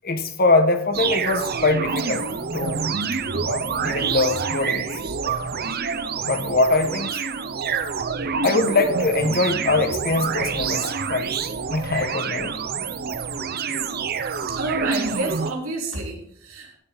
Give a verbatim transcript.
It's for the for them it was quite difficult to uh, leave the students. But what I think, I would like to enjoy or experience those moments. But I don't know. Uh, I guess obviously